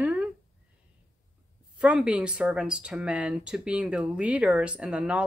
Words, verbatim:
from being servants to men to being the leaders and the knowledge